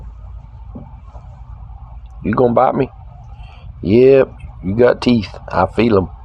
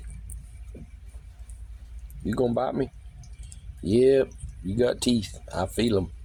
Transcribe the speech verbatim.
You gonna bite me? Yep, you got teeth. I feel them.